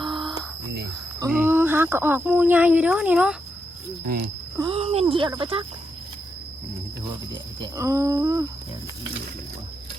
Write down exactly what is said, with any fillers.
นี่อืมหาก็ออกมูใหญ่อยู่เด้อนี่เนาะนี่อืมเม็นเดียวหรือปะจักอืมตัวไปเดะไปเดะอืม